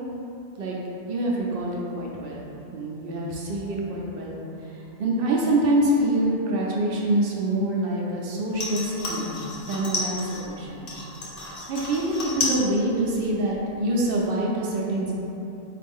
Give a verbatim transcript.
Like, you have recalled it quite well, and you have seen it quite well. And I sometimes feel graduation is more like a social statement than a life celebration. I feel it is a way to say that you survived a certain